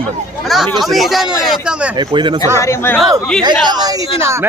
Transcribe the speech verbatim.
போய் தானே சொல்றேன்.